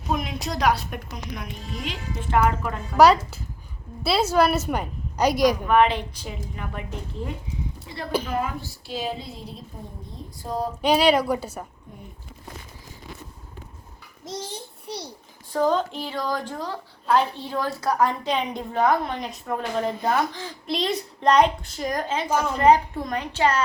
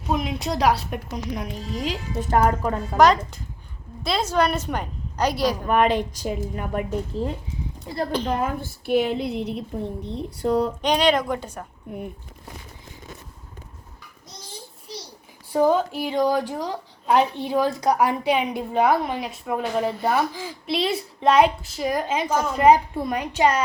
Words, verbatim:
ఇప్పుడు నుంచో దాచిపెట్టుకుంటున్నాను ఇవి జస్ట్ ఆడుకోవడానికి. But this one is mine. I gave వాడే ఇచ్చాడు నా బర్త్డేకి. ఇది ఒక బాగుంది స్కేల్, ఇది ఇరిగిపోయింది. సో నేనే రగ్గొట్టేసా. సో ఈరోజు ఈరోజు అంతే అండి వ్లాగ్. మన నెక్స్ట్ వ్లాగ్లో కలుద్దాం. Please like, share and subscribe to my channel.